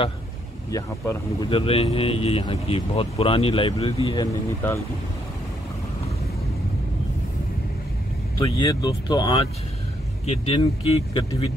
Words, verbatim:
यहाँ पर हम गुजर रहे हैं। ये यहाँ की बहुत पुरानी लाइब्रेरी है नैनीताल की। तो ये दोस्तों आज के दिन की गतिविधि